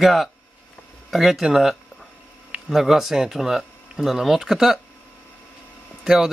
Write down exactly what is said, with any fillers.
Сега ред е на нагласенето на, на намотката. Трябва да